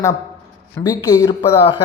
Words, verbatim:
நம்பிக்கை இருப்பதாக